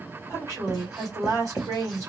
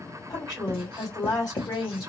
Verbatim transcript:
punctually as the last grains